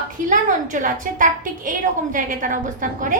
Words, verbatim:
খিলান অঞ্চল আছে তার ঠিক এই রকম জায়গায় তারা অবস্থান করে।